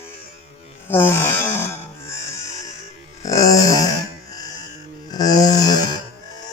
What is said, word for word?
Uh, uh, uh.